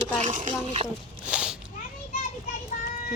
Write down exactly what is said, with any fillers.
Kalas lang ito.